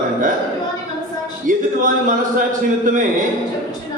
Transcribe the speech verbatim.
ఎదుటివాని మనస్సాక్షి నిమిత్తమే